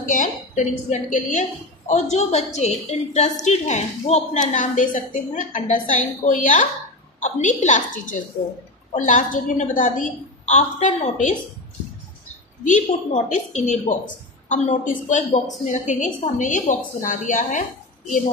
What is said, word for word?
Cat turning student के लिए। और जो बच्चे इंटरेस्टेड हैं वो अपना नाम दे सकते हैं अंडरसाइन को या अपनी क्लास टीचर को। और लास्ट जो भी हमने बता दी, after notice we put notice in a box, हम नोटिस को एक बॉक्स में रखेंगे। इसको हमने ये बॉक्स बना दिया है। ये